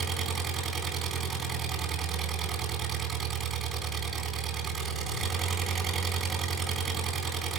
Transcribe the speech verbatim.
(no speech)